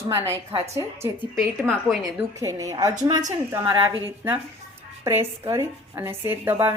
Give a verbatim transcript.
અજમા નાખ્યા છે જેથી પેટમાં કોઈને દુખે નહીં. અજમા છે ને તમારે આવી રીતના પ્રેસ કરી અને સેજ દબાવી